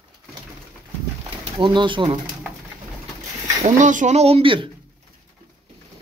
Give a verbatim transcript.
Ondan sonra. Ondan sonra on bir.